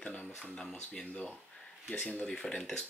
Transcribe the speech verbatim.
Ahorita nada más andamos viendo y haciendo diferentes